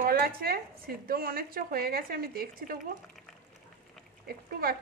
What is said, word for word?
জল আছে, সিদ্ধ মনে হচ্ছে হয়ে গেছে, আমি দেখছি তবু একটু বাকি।